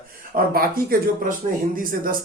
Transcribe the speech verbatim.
और बाकी के जो प्रश्न हिंदी से दस